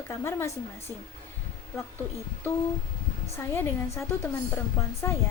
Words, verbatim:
ke kamar masing-masing. Waktu itu, saya dengan satu teman perempuan saya